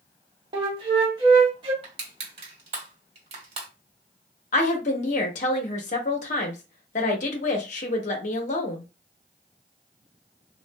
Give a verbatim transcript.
I have been near telling her several times that I did wish she would let me alone.